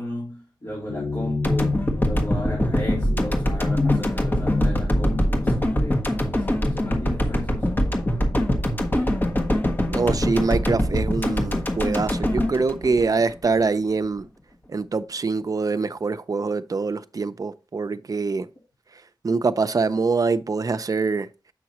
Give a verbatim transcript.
luego la compu, luego ahora la Xbox, ahora me pasó que la de la compu, no, sí, Minecraft es un juegazo. Yo creo que ha de estar ahí en, en top cinco de mejores juegos de todos los tiempos porque nunca pasa de moda y podés hacer